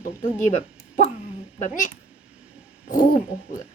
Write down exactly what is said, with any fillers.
ตกทุกทีแบบปังแบบนี้โอ้โห